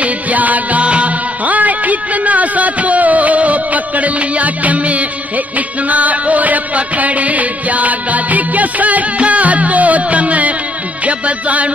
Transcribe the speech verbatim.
त्यागा। हाँ इतना सा तो पकड़ लिया कि मैं इतना और पकड़े त्यागा। दिखे सच्चा तो तने जब जान